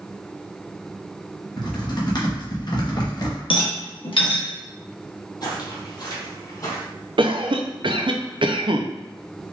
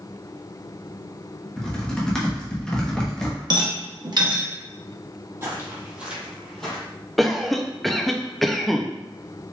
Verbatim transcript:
(no speech)